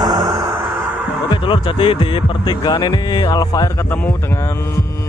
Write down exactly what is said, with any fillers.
Oke dulur, jadi di pertigaan ini Alpha Air ketemu dengan